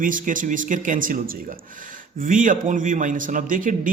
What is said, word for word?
We square से we square cancel हो जाएगा, v upon we minus one. अब देखिए